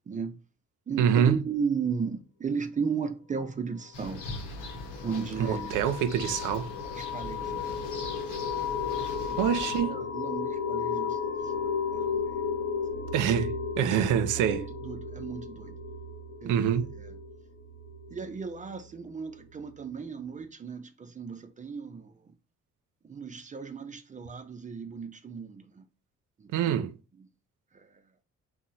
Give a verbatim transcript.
né. Então, Uhum. eles têm um hotel feito de sal, Um onde hotel feito de sal? as paredes é feito de sal. Você Oxe. poderia lamber as paredes, você você pode lamber, sabe. É Sei. muito doido, é muito doido. Ele Uhum. é e aí lá, assim como na Atacama também, à noite, né, tipo assim, você tem o um dos céus mais estrelados e bonitos do mundo, né. Então, Hum.